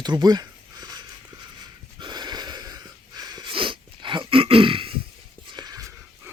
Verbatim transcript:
труби.